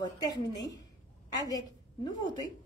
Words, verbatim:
On va terminer avec nouveauté.